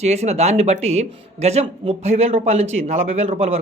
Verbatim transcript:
చేసిన దాన్ని బట్టి గజం ముప్పై వేల రూపాయల నుంచి నలభై వేల రూపాయల వరకు